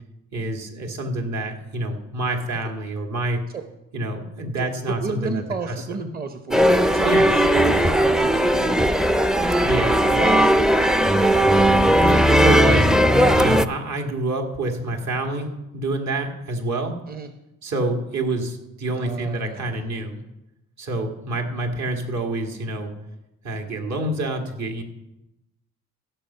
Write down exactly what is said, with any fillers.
is is something that, you know, my Okay. family or my you know, So that's let, not let, let something me that the pause. Let me custom. pause you for a second. So I'm I'm I'm I'm I'm listening to you, and so you know, I, I grew up with my family doing that as well. mhm, So it was the only thing that I uh, kind of knew. So my my parents would always, you know, uh, get loans out to get